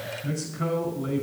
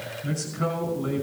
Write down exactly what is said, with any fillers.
Mexico, labor.